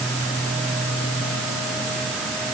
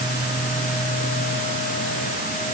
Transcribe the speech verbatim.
(no speech)